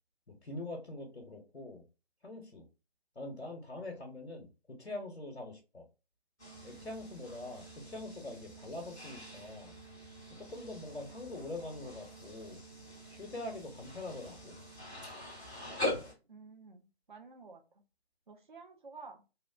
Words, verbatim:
뭐 비누 같은 것도 그렇고 향수. 난, 난 다음에 가면은 고체 향수 사고 싶어. 액체 향수보다 고체 향수가 이게 발라서 쓰니까 조금 더 뭔가 향도 오래 가는 것 같고 휴대하기도 간편하더라고. 음, 맞는 것 같아. 러쉬 향수가